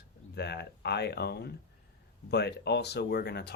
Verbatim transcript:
that I own, but also we're going to talk